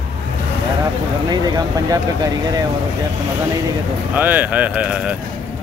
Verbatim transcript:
यार आपको घर नहीं देगा, हम पंजाब के कारीगर है और उसे मज़ा नहीं देगा तो। हाय हाय हाय हाय